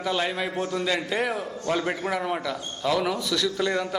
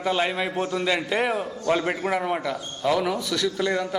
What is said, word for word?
లయం అయిపోతుంది అంటే వాళ్ళు పెట్టుకున్నారు అనమాట. అవును, సుషుప్తిలో ఇదంతా